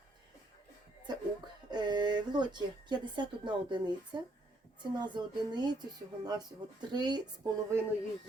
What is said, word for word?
Це ук. В лоті п'ятдесят одна одиниця. Ціна за одиницю всього-навсього три з половиною